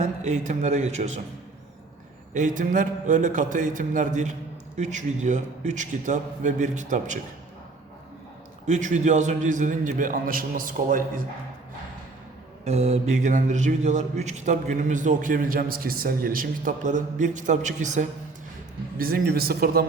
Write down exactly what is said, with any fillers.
Eğitimlere geçiyorsun. Eğitimler öyle katı eğitimler değil. üç video, üç kitap ve bir kitapçık. üç video az önce izlediğin gibi anlaşılması kolay, e, bilgilendirici videolar. üç kitap günümüzde okuyabileceğimiz kişisel gelişim kitapları. Bir kitapçık ise bizim gibi sıfırdan